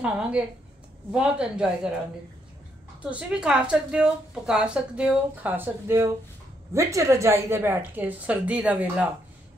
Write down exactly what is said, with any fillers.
ਖਾਵਾਂਗੇ, ਬਹੁਤ ਇੰਜੋਏ ਕਰਾਂਗੇ। ਤੁਸੀਂ ਵੀ ਖਾ ਸਕਦੇ ਹੋ, ਪਕਾ ਸਕਦੇ ਹੋ, ਖਾ ਸਕਦੇ ਹੋ ਵਿੱਚ ਰਜਾਈ ਦੇ ਬੈਠ ਕੇ। ਸਰਦੀ ਦਾ ਵੇਲਾ